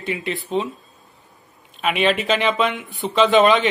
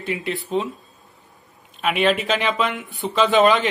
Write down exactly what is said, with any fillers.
तीन टीस्पून आणि या ठिकाणी आपण सुका जवळा